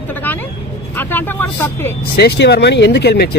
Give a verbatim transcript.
కానీ అట్లాంటి కూడా తప్పే. సేఫ్టీ వర్మని ఎందుకు హెల్మెట్